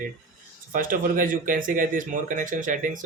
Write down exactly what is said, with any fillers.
So first of all guys, you can see guys this more connection settings.